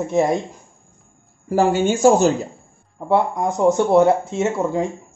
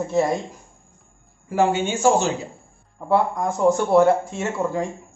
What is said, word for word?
ഒക്കെ ആയി. നമുക്കിനി സോസ് ഒഴിക്കാം. അപ്പോൾ ആ സോസ് പോരാ, തീരെ കുറഞ്ഞു പോയി.